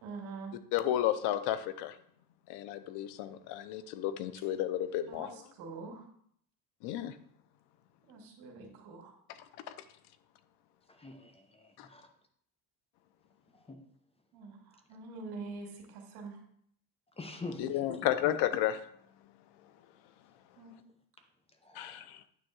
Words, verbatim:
mm-hmm. the whole of South Africa. And I believe some. I need to look into it a little bit more. That's cool. Yeah. That's really cool. Yeah, kakra kakra.